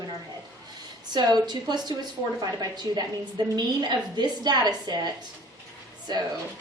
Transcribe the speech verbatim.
in our head. So two plus two is four divided by two. That means the mean of this data set, so